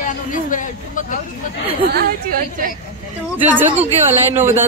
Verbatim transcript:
जो जो कुके वाला है नो बता